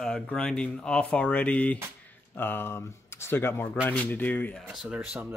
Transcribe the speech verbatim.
uh, grinding off already. Um, still got more grinding to do. Yeah, so there's some